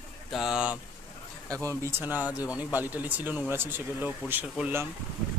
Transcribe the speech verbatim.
তা এখন বিছানা যে অনেক বালি টালি ছিল, নোংরা ছিল, সেগুলো পরিষ্কার করলাম।